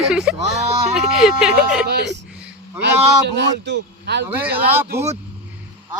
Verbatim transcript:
સ્વાહા. બસ બસ હવે આ ભૂત હવે આ ભૂત